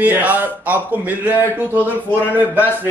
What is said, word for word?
yes. आपको मिल रहा है two thousand four hundred best